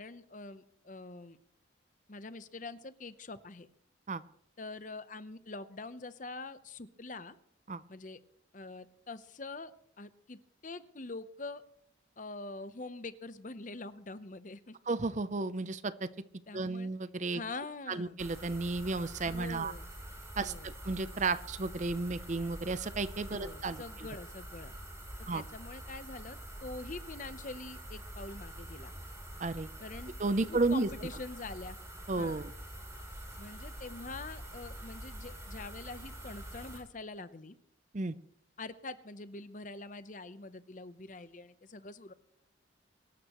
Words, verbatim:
कारण अ, अ, माझ्या मिस्टरांचं केक शॉप आहे. हां. तर अ, आम्ही लॉकडाऊन जसा सुटला हां. म्हणजे अ, तसं अ, कित्येक लोकं अ, होम बेकर्स बनले लॉकडाऊनमध्ये. हो, हो, हो, हो. म्हणजे स्वतःचे किचन त्यामुळे वगैरे चालू हां. केलं त्यांनी व्यवसाय हो, म्हणा, हो. हस्त म्हणजे क्राफ्ट्स वगैरे, मेकिंग वगैरे असं काही-काही बरंच हो, चालू केलं. सगळं, सगळं. तर हां. त्याच्यामुळे काय झालं, तोही फायनान्शियली एक पाऊल मागे गेला. अरे! कारण खूप दोन्हीकडून हे झालं. कॉम्पिटिशन्स आल्या. हां. हो. म्हणजे तेव्हा अ, म्हणजे जे ज्यावेळेला ही चणचण भासायला लागली हं. अर्थात म्हणजे बिल भरायला माझी आई मदतीला उभी राहिली आणि ते सगळं सुरू